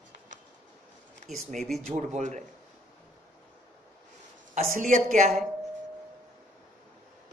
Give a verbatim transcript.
इसमें भी झूठ बोल रहे हैं। असलियत क्या है?